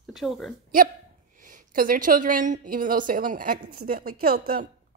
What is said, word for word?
The children. Yep. Because their children, even though Salem accidentally killed them,